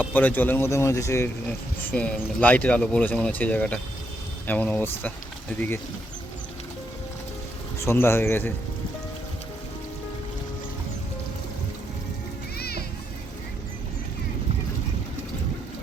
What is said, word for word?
তারপরে জলের মধ্যে মনে হচ্ছে লাইটের আলো পড়েছে মনে হচ্ছে জায়গাটা, এমন অবস্থা। এদিকে সন্ধ্যা হয়ে গেছে।